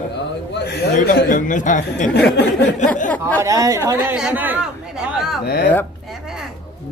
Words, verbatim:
Như đừng đừng nữa nha. Thôi đây, thôi đây, thôi đây. Đẹp. Đẹp ha.